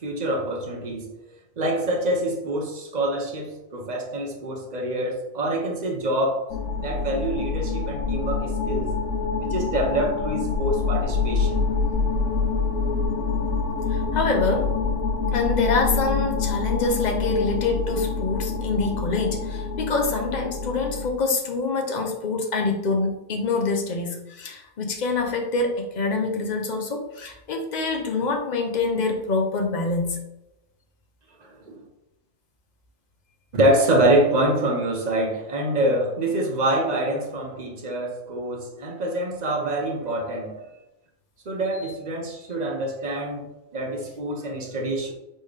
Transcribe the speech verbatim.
future opportunities, like such as sports scholarships, professional sports careers, or I can say jobs that value leadership and teamwork skills, which is developed through sports participation. However, and there are some challenges like a related to sports in the college because sometimes students focus too much on sports and ignore, ignore their studies, which can affect their academic results also if they do not maintain their proper balance. That's a valid point from your side, and uh, this is why guidance from teachers, coaches, and presents are very important. So that the students should understand that the sports and studies